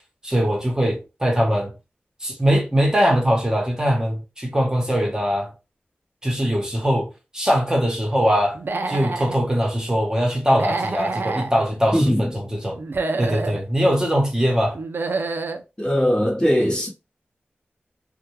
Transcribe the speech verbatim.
所以我就会带他们，是没没带他们逃学啦，就带他们去逛逛校园啊，就是有时候上课的时候啊，就偷偷跟老师说我要去倒垃圾啊，结果一倒就倒十分钟这种。对对对，你有这种体验吗？呃，对，是